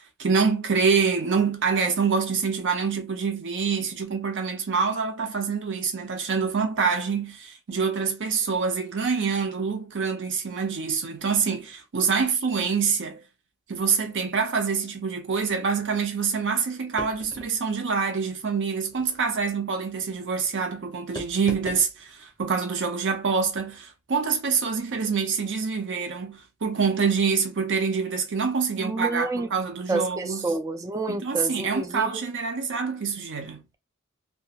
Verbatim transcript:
que não crê, não, aliás, não gosta de incentivar nenhum tipo de vício, de comportamentos maus, ela está fazendo isso, né? Está tirando vantagem de outras pessoas e ganhando, lucrando em cima disso. Então, assim, usar a influência que você tem para fazer esse tipo de coisa é basicamente você massificar uma destruição de lares, de famílias. Quantos casais não podem ter se divorciado por conta de dívidas, por causa dos jogos de aposta? Quantas pessoas, infelizmente, se desviveram por conta disso, por terem dívidas que não conseguiam pagar por causa dos Muitas jogos? pessoas, Então, muitas, assim, é um caos inclusive. generalizado que isso gera.